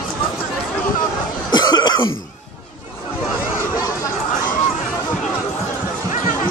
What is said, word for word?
(no speech)